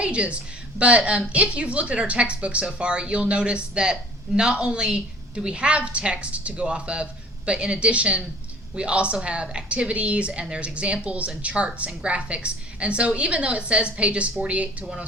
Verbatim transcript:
pages. But um, if you've looked at our textbook so far, you'll notice that not only do we have text to go off of, but in addition, we also have activities, and there's examples and charts and graphics. And so even though it says pages forty-eight to one oh